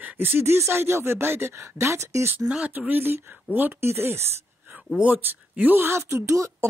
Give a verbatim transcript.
You see, this idea of a Biden, that is not really what it is. What you have to do